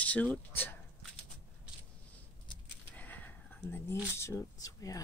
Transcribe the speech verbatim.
suit. On the knee suits we have